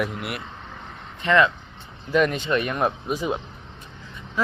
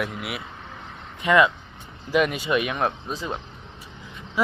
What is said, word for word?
แต่ทีนี้แค่แบบเดินเฉยๆยังแบบรู้สึกแบบ